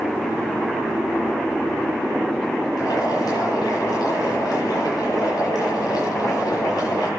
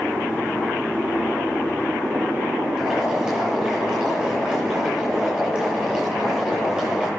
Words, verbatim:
(no speech)